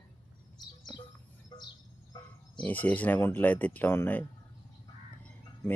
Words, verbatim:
ఈ చేసిన గుంటలు అయితే ఇట్లా ఉన్నాయి.